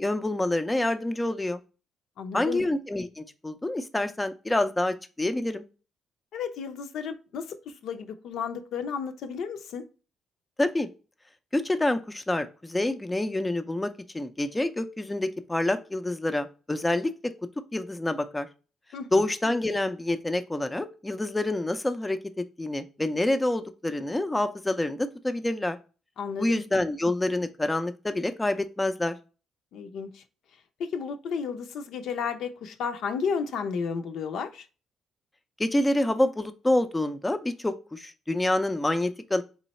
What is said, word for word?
yön bulmalarına yardımcı oluyor. Hangi Anladım. yöntemi ilginç buldun? İstersen biraz daha açıklayabilirim. Evet, yıldızları nasıl pusula gibi kullandıklarını anlatabilir misin? Tabii. Göç eden kuşlar kuzey-güney yönünü bulmak için gece gökyüzündeki parlak yıldızlara, özellikle kutup yıldızına bakar. Hı hı. Doğuştan gelen bir yetenek olarak yıldızların nasıl hareket ettiğini ve nerede olduklarını hafızalarında tutabilirler. Bu Anladım. yüzden yollarını karanlıkta bile kaybetmezler. İlginç. Peki bulutlu ve yıldızsız gecelerde kuşlar hangi yöntemle yön buluyorlar? Geceleri hava bulutlu olduğunda birçok kuş dünyanın manyetik